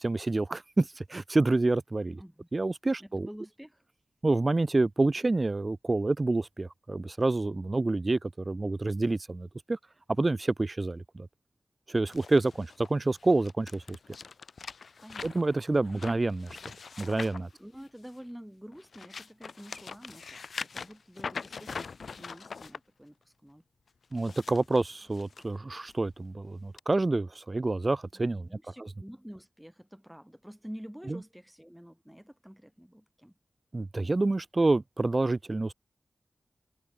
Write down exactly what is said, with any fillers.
тема сиделка. Все друзья растворились. Вот Мгм. я успешен Это был. был успех? Ну, в моменте получения, э, колы это был успех. Как бы сразу много людей, которые могут разделить со мной этот успех, а потом все поисчезали куда-то. Всё, ус успех закончился. Закончилась кола, закончился успех. Поэтому Понятно. это всегда мгновенное что-то, мгновенная оценка. Ну, это довольно грустно, это какая-то нежеланная оценка, как будто бы этот успех не единственный такой напускной. Ну, вот только вопрос, вот, э, ш что это было. Ну, вот каждый в своих глазах оценивал меня Ну, по-разному. сиюминутный успех, это правда. Просто не любой же Да. успех сиюминутный, этот конкретный был таким. Да, я думаю, что продолжительный ус